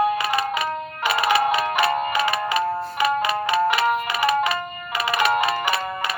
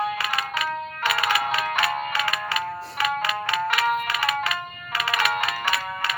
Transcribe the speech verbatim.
(no speech)